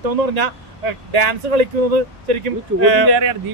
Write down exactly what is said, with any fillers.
ഇഷ്ടം എന്ന് പറഞ്ഞാൽ ഡാൻസ് കളിക്കുന്നത് ശരിക്കും